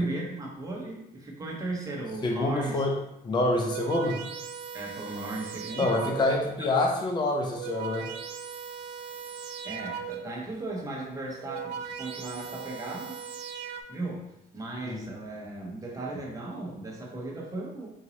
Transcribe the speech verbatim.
primeiro na pole e ficou em terceiro. O Segundo Norris, foi Norris em segundo? é, foi o Norris em Não, vai segundo. ficar entre o Piastri e o Norris esse ano, né? É, tá, tá entre os dois, mas o Verstappen, se continuar nessa pegada, viu? Mas é, um detalhe legal dessa corrida foi o,